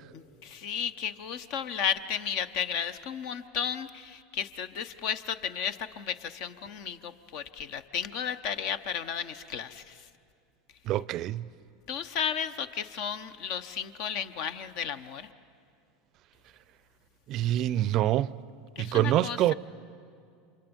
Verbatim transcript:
Sí, qué gusto hablarte. Mira, te agradezco un montón que estés dispuesto a tener esta conversación conmigo porque la tengo de tarea para una de mis clases. Ok. ¿Tú sabes lo que son los cinco lenguajes del amor? Y no, y Es una cosa, conozco,